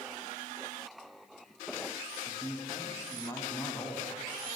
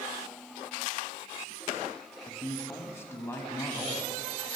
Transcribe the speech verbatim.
Die kann ich manchmal auch.